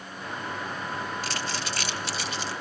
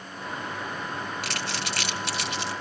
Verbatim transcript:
(no speech)